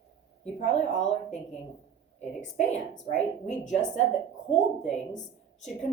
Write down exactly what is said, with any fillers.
You probably all are thinking, it expands, right? We just said that cold things should